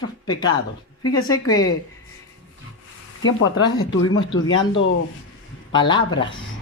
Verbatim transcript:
nuestros pecados. Fíjese que tiempo atrás estuvimos estudiando palabras